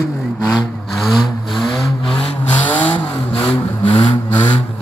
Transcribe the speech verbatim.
(no speech)